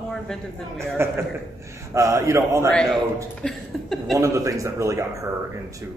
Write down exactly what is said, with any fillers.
More inventive than we are over here. uh, you know, on that right. note, one of the things that really got her into